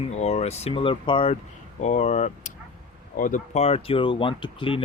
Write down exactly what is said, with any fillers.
or a similar part, or or the part you want to clean